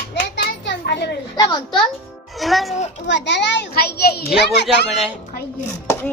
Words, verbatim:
લે તાર ચમચી લે ભંતોલ વધારે આવ્યું ખાઈ જઈએ જે બોલ જા મને ખાઈ જઈએ